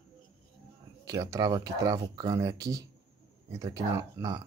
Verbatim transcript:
Aqui a trava que trava o cano é aqui. Entra aqui na, na,